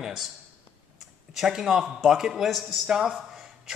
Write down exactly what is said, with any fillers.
Checking off bucket list stuff